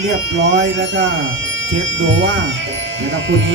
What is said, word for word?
เรียบร้อยแล้วก็เช็คดูว่านะครับคุณ